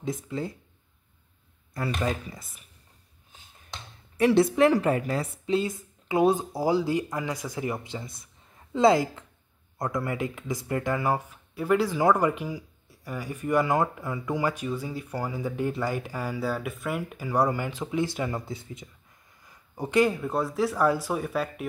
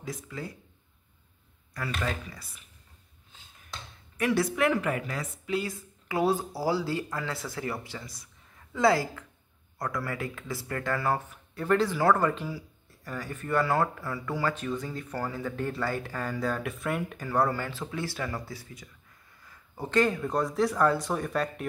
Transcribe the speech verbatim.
display and brightness. In display and brightness, please close all the unnecessary options like automatic display turn off. If it is not working, uh, if you are not uh, too much using the phone in the daylight and uh, different environment, so please turn off this feature. Okay, because this also affect your